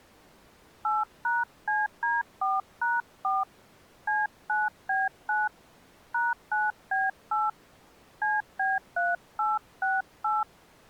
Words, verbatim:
(no speech)